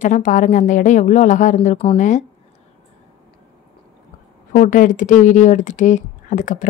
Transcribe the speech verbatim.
ஆனால் பாருங்கள் அந்த இடம் எவ்வளோ அழகாக இருந்திருக்கும்னு. ஃபோட்டோ எடுத்துகிட்டு வீடியோ எடுத்துகிட்டு அதுக்கப்புறம்